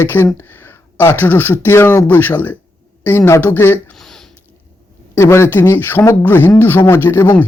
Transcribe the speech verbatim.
দেখেন আঠেরোশো তিরানব্বই সালে এই নাটকে এবারে তিনি সমগ্র হিন্দু সমাজের এবং